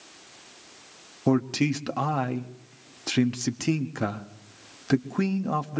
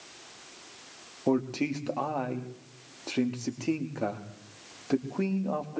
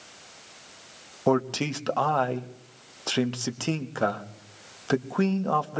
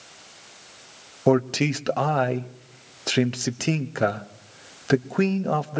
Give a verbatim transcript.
Or teased I, Trimsitinka, the queen of